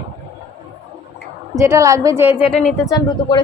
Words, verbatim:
যেটা লাগবে, যে যেটা নিতে চান দ্রুত করে